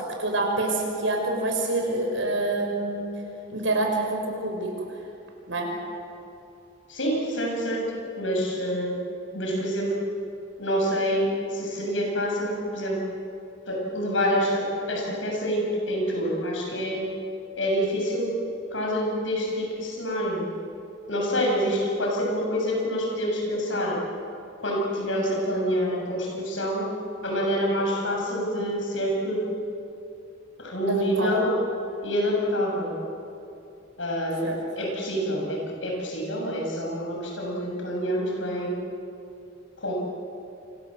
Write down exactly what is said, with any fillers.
porque toda a peça de teatro vai ser uh, interativa com o público, não é? Sim, certo, certo, mas, uh, mas por exemplo, não sei se seria fácil, por exemplo, levar esta, esta peça em, em tour. Acho que é, é difícil por causa deste tipo de cenário. Não sei, mas isto pode ser uma coisa que nós podemos pensar quando estivermos a planear a construção, a maneira mais fácil de ser removível e adaptável. Uh, é possível, é, é possível, é só uma questão de planearmos bem como.